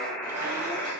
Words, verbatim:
(no speech)